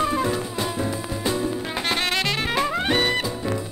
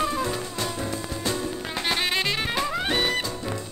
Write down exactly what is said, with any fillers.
(no speech)